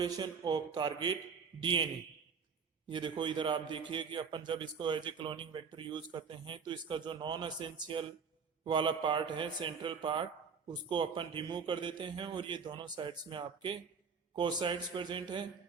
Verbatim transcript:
Of target DNA. ये देखो इधर आप देखिए कि अपन जब इसको as a cloning vector use करते हैं तो इसका जो नॉन एसेंशियल वाला पार्ट है, सेंट्रल पार्ट, उसको अपन रिमूव कर देते हैं और ये दोनों साइड्स में आपके कोसाइड्स प्रेजेंट है